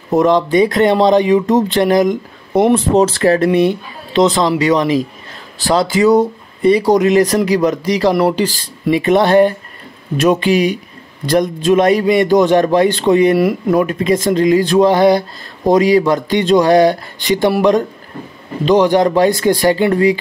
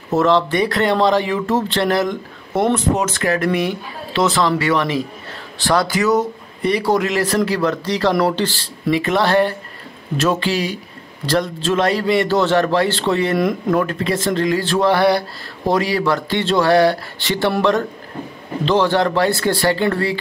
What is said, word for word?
और आप देख रहे हैं हमारा यूट्यूब चैनल ओम स्पोर्ट्स अकेडमी तोशाम भिवानी। साथियों, एक और रिलेशन की भर्ती का नोटिस निकला है जो कि जल्द जुलाई में दो हज़ार बाईस को ये नोटिफिकेशन रिलीज़ हुआ है और ये भर्ती जो है सितंबर दो हज़ार बाईस के सेकंड वीक